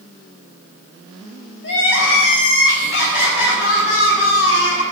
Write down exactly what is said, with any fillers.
(no speech)